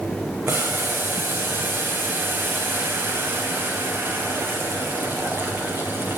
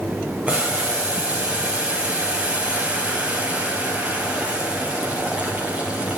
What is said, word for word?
(no speech)